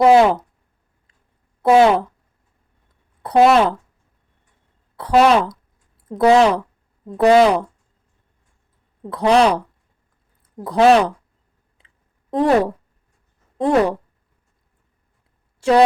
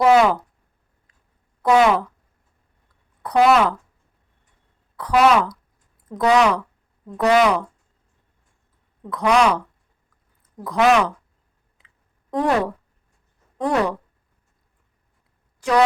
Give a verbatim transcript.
ক ক খ খ গ গ ঘ ঘ উ উ চ